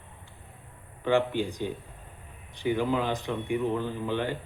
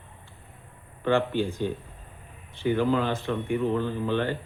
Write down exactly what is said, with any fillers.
પ્રાપ્ય છે શ્રી રમણ આશ્રમ તિરુવન્નમલાઈ